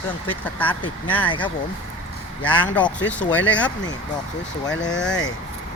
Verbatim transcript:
เครื่องฟิตสตาร์ทติดง่ายครับผมยางดอกสวยๆเลยครับนี่ดอกสวยๆเลย